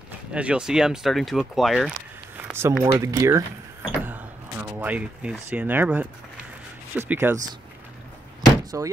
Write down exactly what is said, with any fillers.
As you'll see, I'm starting to acquire some more of the gear. Uh, I don't know why you need to see in there, but just because. So yeah.